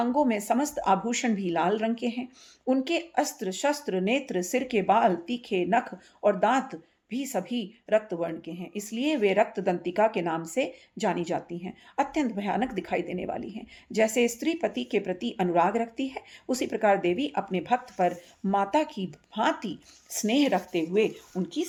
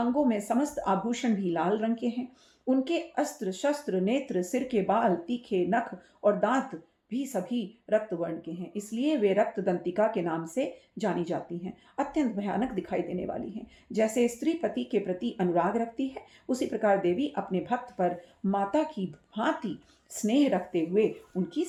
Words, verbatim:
अंगों में समस्त आभूषण भी लाल रंग के हैं। उनके अस्त्र शस्त्र नेत्र सिर के बाल तीखे नख और दांत भी सभी रक्त वर्ण के हैं, इसलिए वे रक्त दंतिका के नाम से जानी जाती हैं। अत्यंत भयानक दिखाई देने वाली हैं। जैसे स्त्री पति के प्रति अनुराग रखती है, उसी प्रकार देवी अपने भक्त पर माता की भांति स्नेह रखते हुए उनकी